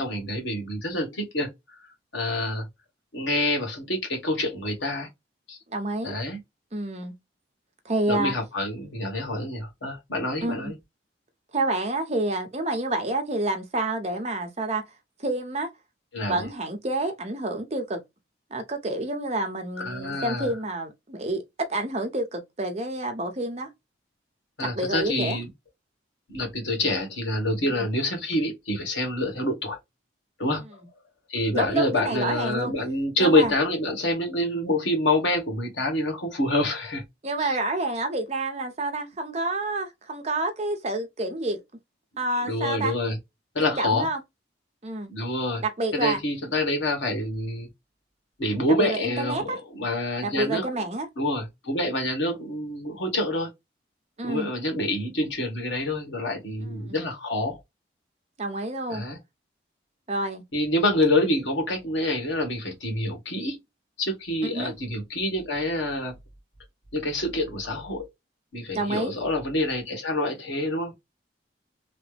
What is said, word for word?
sau ngành đấy vì mình rất là thích, ơ, ờ, nghe và phân tích cái câu chuyện của người ta ấy. Đồng ý. Đấy. Ừm. Thì, Rồi mình à học hỏi mình cảm thấy hỏi rất nhiều. Ơ, bạn nói đi, bạn nói Ừm. đi. Theo bạn á thì, à, nếu mà như vậy á thì làm sao để mà, sao ta, phim á Làm vẫn gì? hạn chế ảnh hưởng tiêu cực? Ờ, có kiểu giống như là mình xem phim À! mà bị ít ảnh hưởng tiêu cực về cái, a, bộ phim đó, đặc À, biệt thật là ra giới trẻ? thì đặc biệt giới trẻ thì là đầu tiên là Ừm. nếu xem phim ấy thì phải xem lựa theo độ tuổi, đúng không? Ừm. Thì bạn Đúng, bây giờ đúng, cái bạn, này rõ ràng ờ, luôn. bạn chưa Nhưng mười mà tám thì bạn xem những cái bộ phim máu me của mười tám thì nó không phù hợp. Nhưng mà rõ ràng ở Việt Nam là, sao ta, không có không có cái sự kiểm duyệt, ờ, Đúng sao rồi, đúng ta, rồi, rất là nghiêm trọng, phải khó. hông? Ừm, Đúng rồi, đặc biệt cái đấy là thì thật ra đấy là phải để bố Đặc biệt là mẹ internet á, và đặc nhà biệt là nước trên mạng á. đúng rồi, bố mẹ và nhà nước, ừm, hỗ trợ thôi. Bố mẹ Ừm. và nhà nước để ý tuyên truyền về cái đấy thôi, còn lại thì rất Ừm. là khó. Đồng ý luôn. Đấy. Rồi. Thì nếu mà người lớn thì mình có một cách như thế này nữa là mình phải tìm hiểu kỹ trước khi Ừm à, hứm. tìm hiểu kỹ những cái, a, những cái sự kiện của xã hội. Mình phải Đồng hiểu ý. rõ là vấn đề này tại sao nó lại thế, đúng không?